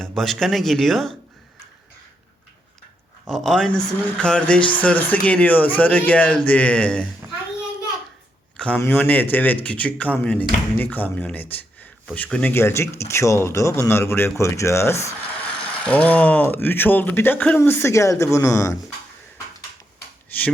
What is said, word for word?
Başka ne geliyor? Aynısının kardeş sarısı geliyor. Sarı geldi. Kamyonet. Kamyonet. Evet, küçük kamyonet. Mini kamyonet. Başka ne gelecek? İki oldu. Bunları buraya koyacağız. Aa, üç oldu. Bir de kırmızısı geldi bunun. Şimdi